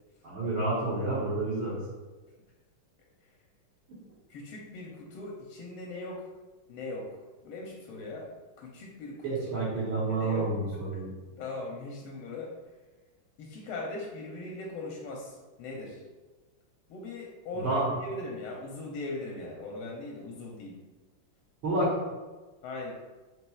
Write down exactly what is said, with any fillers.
Abi rahat ol ya, burada biz varız. Küçük bir kutu içinde ne yok? Ne yok? Bu neymiş bir soru ya? Küçük bir kutu. Geç kanka, ama anlamadım soruyu. Tamam, geçtim bunu. İki kardeş birbiriyle konuşmaz. Nedir? Bu bir organ diyebilirim ya. Uzuv diyebilirim yani. Organ değil, uzuv değil. Kulak. Hayır.